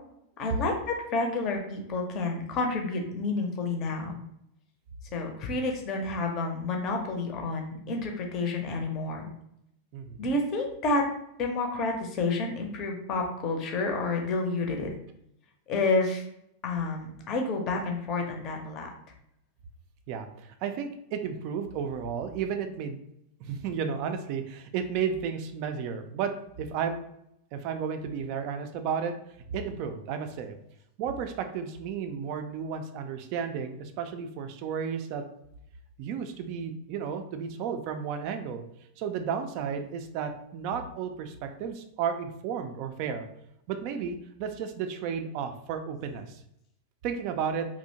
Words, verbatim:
I like that regular people can contribute meaningfully now. So critics don't have a monopoly on interpretation anymore. Do you think that democratization improved pop culture or diluted it? If um, I go back and forth on that a lot. Yeah, I think it improved overall. Even it made, you know, honestly, it made things messier. But if I'm if I'm going to be very honest about it, it improved. I must say, more perspectives mean more nuanced understanding, especially for stories that used to be, you know, to be told from one angle. So the downside is that not all perspectives are informed or fair. But maybe that's just the trade off for openness. Thinking about it,